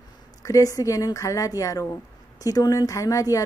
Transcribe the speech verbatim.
그레스게는 갈라디아로, 디도는 달마디아로